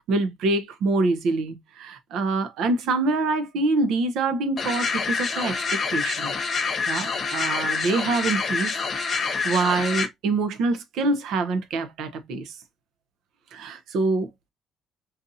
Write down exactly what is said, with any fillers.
will break more easily. Uh, and somewhere I feel these are being taught because of the expectation. Yeah? Uh, they have increased while emotional skills haven't kept at a pace. So